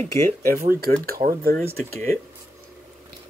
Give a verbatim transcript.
Get every good card there is to get?